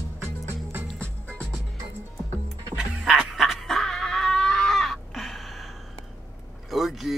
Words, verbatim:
Ok.